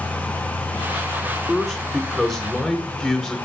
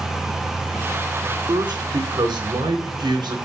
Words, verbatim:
First, because life gives a